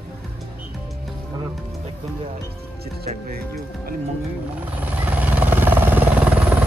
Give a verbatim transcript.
एकदम चिटचाट भयो यो अलि महँगो महँगो